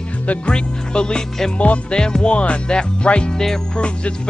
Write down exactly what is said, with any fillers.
The Greek believed in more than one. That right there proves it's